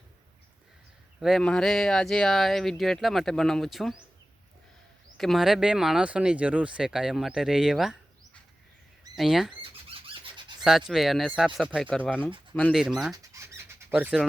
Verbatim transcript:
હવે મારે આજે આ વિડીયો એટલા માટે બનાવું છું કે મારે બે માણસોની જરૂર છે કાયમ માટે રહે એવા અહીંયા સાચવે અને સાફ સફાઈ કરવાનું મંદિરમાં પરચરણ